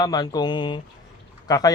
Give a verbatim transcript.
Naman kung kakaya